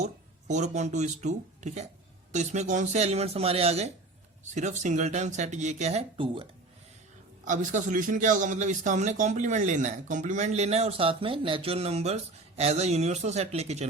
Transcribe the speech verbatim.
Four upon two is to, ठीक है। तो इसमें कौन से एलिमेंट्स हमारे आ गए, सिर्फ सिंगलटन सेट, ये क्या है, टू है। अब इसका सोल्यूशन क्या होगा, मतलब इसका हमने कॉम्प्लीमेंट लेना है, कॉम्प्लीमेंट लेना है और साथ में natural numbers as a universal set लेके चलना